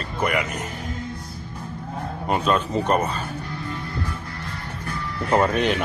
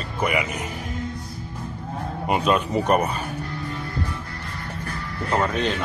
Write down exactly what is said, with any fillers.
pikkoja, niin on taas mukava, mukava reena.